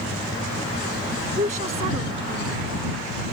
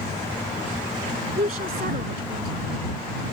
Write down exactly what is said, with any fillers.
We shall settle it.